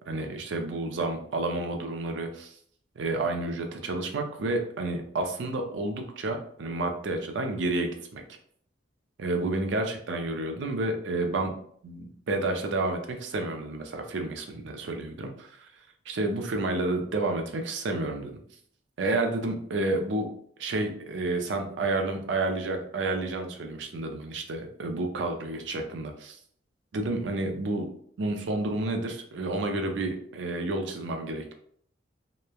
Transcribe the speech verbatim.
Hani, işte, bu zam alamama durumları, eee, aynı ücrete çalışmak ve, hani, aslında oldukça, hani, maddi açıdan geriye gitmek. Eee, bu beni gerçekten yoruyordu ve, eee, ben BEDAŞ'ta devam etmek istemiyorum dedim. Mesela firma ismini de söyleyebilirim. İşte, bu firmayla da devam etmek istemiyorum dedim. Eğer dedim, eee, bu şey, eee, sen ayarlam ayarlayacak ayarlayacağını söylemiştin dedim, hani, işte, eee, bu kadroya geçiş hakkında. Dedim, hani, bunun son durumu nedir? Eee, ona göre bir, eee, yol çizmem gerek.